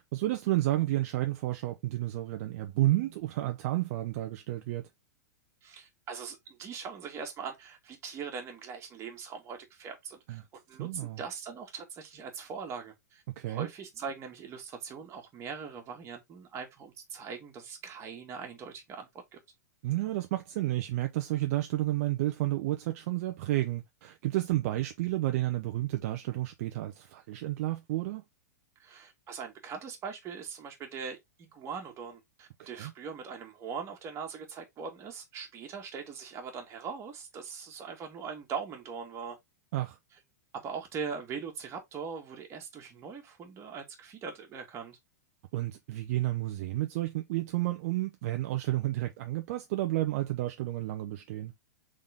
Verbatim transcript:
Was würdest du denn sagen, wie entscheiden Forscher, ob ein Dinosaurier dann eher bunt oder tarnfarben dargestellt wird? Also s die schauen sich erst mal an, wie Tiere denn im gleichen Lebensraum heute gefärbt sind Ach und nutzen so. das dann auch tatsächlich als Vorlage. Okay. Häufig zeigen nämlich Illustrationen auch mehrere Varianten, einfach um zu zeigen, dass es keine eindeutige Antwort gibt. Ja, das macht Sinn. Ich merke, dass solche Darstellungen mein Bild von der Urzeit schon sehr prägen. Gibt es denn Beispiele, bei denen eine berühmte Darstellung später als falsch entlarvt wurde? Also ein bekanntes Beispiel ist zum Beispiel der Iguanodon, der Okay. früher mit einem Horn auf der Nase gezeigt worden ist. Später stellte sich aber dann heraus, dass es einfach nur ein Daumendorn war. Ach, Aber auch der Velociraptor wurde erst durch Neufunde als gefiedert erkannt. und wie gehen dann Museen mit solchen Irrtümern um? Werden Ausstellungen direkt angepasst oder bleiben alte Darstellungen lange bestehen?